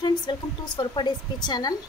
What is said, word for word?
Friends, welcome to Swarupa Recipe channel.